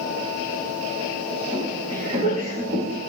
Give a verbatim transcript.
(no speech)